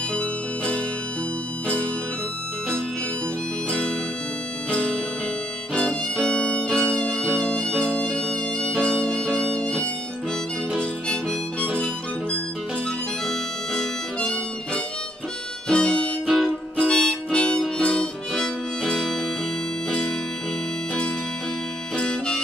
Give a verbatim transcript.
(no speech)